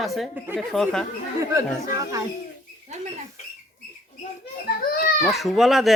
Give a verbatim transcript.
আছে ওকে খ খা মই সুবলা দে